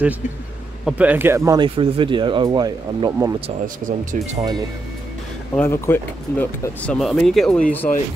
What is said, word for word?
I better get money through the video. Oh wait, I'm not monetized because I'm too tiny. I'll have a quick look at some. I mean, you get all these like